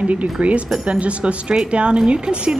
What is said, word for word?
ninety degrees, but then just go straight down, and you can see